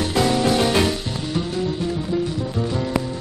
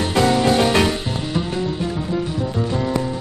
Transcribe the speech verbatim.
(no speech)